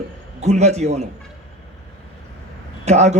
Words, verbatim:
ጉልበት የሆነው ከአገ